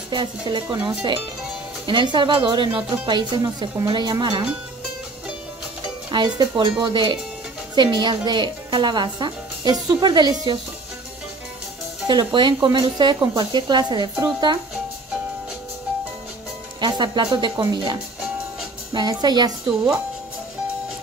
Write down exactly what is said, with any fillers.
Así se le conoce en El Salvador, en otros países no sé cómo le llamarán a este polvo de semillas de calabaza. Es súper delicioso. Se lo pueden comer ustedes con cualquier clase de fruta, hasta platos de comida. Vean, este ya estuvo.